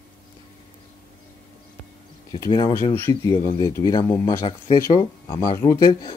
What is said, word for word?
Si estuviéramos en un sitio donde tuviéramos más acceso a más routers,